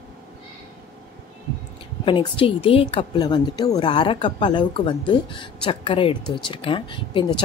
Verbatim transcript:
இப்போ நெக்ஸ்ட்டு இதே கப்பில் வந்துட்டு ஒரு அரை கப் அளவுக்கு வந்து சர்க்கரை எடுத்து வச்சுருக்கேன். இப்போ இந்த